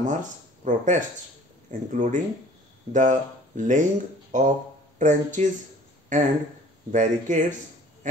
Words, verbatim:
farmers' protests, including the laying of trenches and barricades